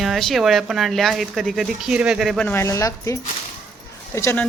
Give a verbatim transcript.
शेवळ्या पण आणल्या आहेत. कधी कधी खीर वगैरे बनवायला लागते. त्याच्यानंतर